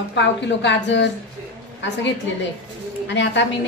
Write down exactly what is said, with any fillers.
पाव किलो गाजर असं घेतलेलं आहे आणि आता मी